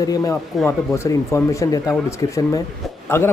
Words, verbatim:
मैं आपको वहाँ पे बहुत सारी इन्फॉर्मेशन देता हूँ डिस्क्रिप्शन में। अगर